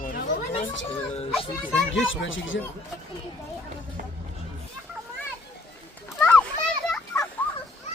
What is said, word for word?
Sen geç, ben çekeceğim.